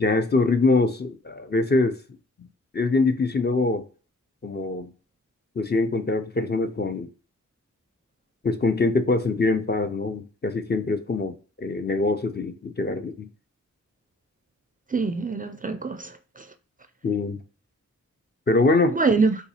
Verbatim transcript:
Ya estos ritmos a veces es bien difícil luego como pues sí encontrar personas con pues con quien te puedas sentir en paz, ¿no? Casi siempre es como eh, negocios y, y quedar bien. Sí, era otra cosa. Sí. Pero bueno, Bueno,